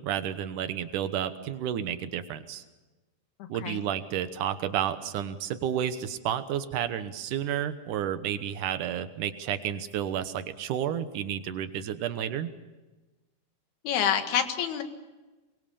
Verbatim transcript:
rather than letting it build up can really make a difference. Would you Okay. like to talk about some simple ways to spot those patterns sooner, or maybe how to make check ins feel less like a chore if you need to revisit them later? Yeah, catching